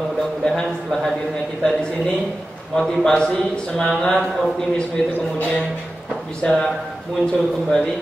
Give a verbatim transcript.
Mudah-mudahan setelah hadirnya kita di sini, motivasi, semangat, optimisme itu kemudian bisa muncul kembali.